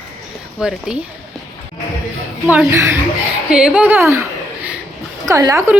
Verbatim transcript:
वरती. म्हणून हे बघा कलाकृती